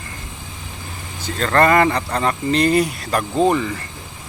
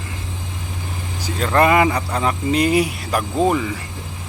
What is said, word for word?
si Iran at anak ni Dagul.